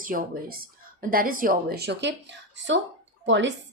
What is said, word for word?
your wish. That is your wish. Okay, so policy